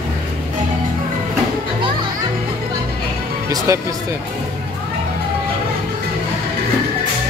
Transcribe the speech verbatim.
Piste, piste.